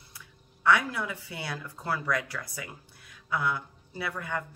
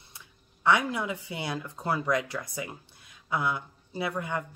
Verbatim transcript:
I'm not a fan of cornbread dressing. Uh, never have